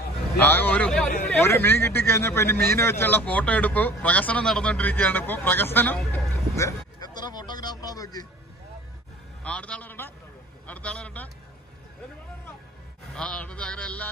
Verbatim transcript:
ഒരു ഒരു മീൻ കിട്ടിക്കഴിഞ്ഞപ്പോ ഇനി മീനെ വെച്ചുള്ള ഫോട്ടോ എടുപ്പ് പ്രകസനം നടന്നുകൊണ്ടിരിക്കുകയാണ്. ഇപ്പൊ പ്രകസനം എത്ര ഫോട്ടോഗ്രാഫറാ നോക്കി. അടുത്ത ആളെ വരട്ടെ, അടുത്ത ആളെ വരട്ടെ. ആ അടുത്ത അങ്ങനെ എല്ലാ